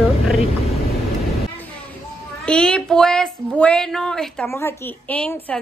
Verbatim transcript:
Rico. Y pues bueno, estamos aquí en San